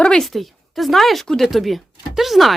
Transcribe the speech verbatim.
Барвистий, ти знаєш, куди тобі? Ти ж знаєш.